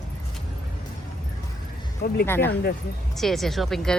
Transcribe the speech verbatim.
public છે અંદર છે છે શોપિંગ કરે